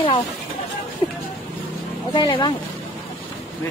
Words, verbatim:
เราเอาไส้อะไรบ้าง